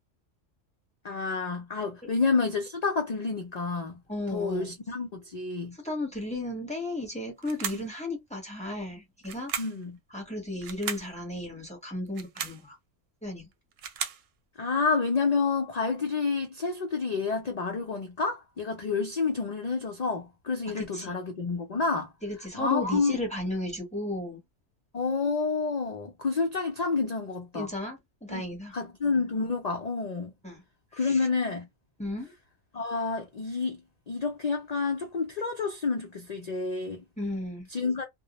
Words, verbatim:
아, 아, 왜냐면 이제 수다가 들리니까 더 어, 열심히 하는 거지. 수다도 들리는데 이제 그래도 일은 하니까 잘 얘가 음. 아 그래도 얘 일은 잘하네 이러면서 감동도 받는 거야. 수연이가. 아, 왜냐면 과일들이, 채소들이 얘한테 말을 거니까 얘가 더 열심히 정리를 해줘서 그래서 아 일을 더 그치. 잘하게 되는 거구나. 그치 그치 아, 서로 니즈를 반영해주고 어, 그 설정이 참 괜찮은 것 같다. 괜찮아? 다행이다. 같은 동료가, 어. 응. 그러면은, 응? 아, 이, 이렇게 약간 조금 틀어줬으면 좋겠어. 이제, 응. 지금까지